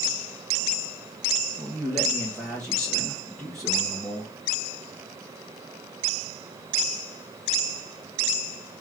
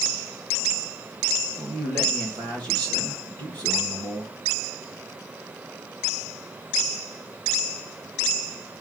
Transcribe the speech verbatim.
Will you let me advise you, sir, to do so no more?